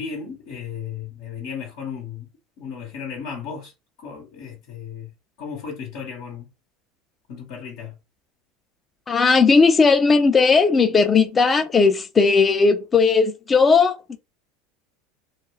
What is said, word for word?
bien, eh, me venía mejor un, un ovejero alemán. ¿Vos, co- este, cómo fue tu historia con, con tu perrita? Ah, yo inicialmente, mi perrita, este, pues yo